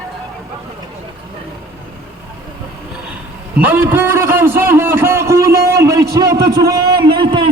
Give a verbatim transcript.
蒙古的干啥？他湖南没钱的做，没得。